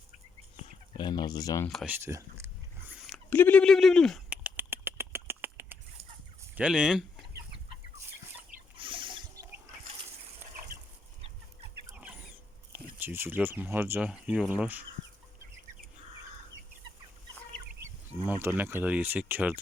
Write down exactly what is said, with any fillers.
En hızlı can kaçtı. Bili bili bili bili bili. Gelin. Civcivler harca yiyorlar. Bunlar da ne kadar yesek kârdır.